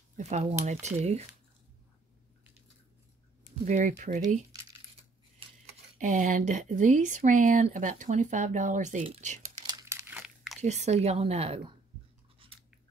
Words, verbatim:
if I wanted to. Very pretty. And these ran about twenty-five dollars each, just so y'all know.